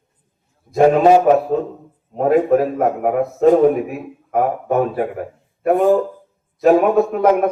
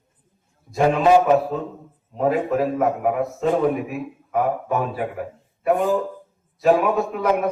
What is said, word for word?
जन्मापासून मरेपर्यंत लागणारा सर्व निधी हा भाऊंच्याकडे आहे. त्यामुळं जन्मापासून लागणार